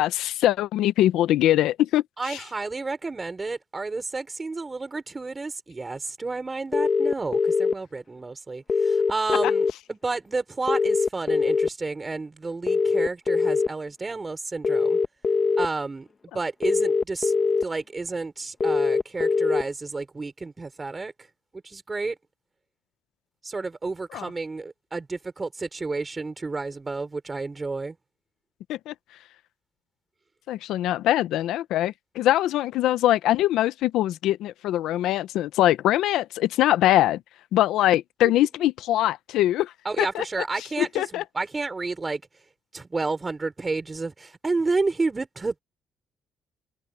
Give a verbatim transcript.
so many people to get it. I highly recommend it. Are the sex scenes a little gratuitous? Yes. Do I mind that? No, because they're well written mostly. Um, but the plot is fun and interesting, and the lead character has Ehlers-Danlos syndrome, um, but isn't just like isn't uh, characterized as like weak and pathetic, which is great. Sort of overcoming a difficult situation to rise above, which I enjoy. It's actually not bad then. Okay. Because I was because I was like, I knew most people was getting it for the romance, and it's like romance, it's not bad, but like there needs to be plot too. Oh yeah, for sure. I can't just I can't read like twelve hundred pages of and then he ripped her